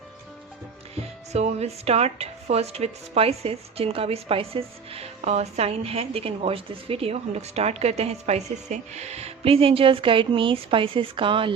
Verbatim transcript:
So we will start first with spices. जिनका भी spices sign है, they can watch this video. हम लोग start करते हैं spices से. Please angels guide me spices का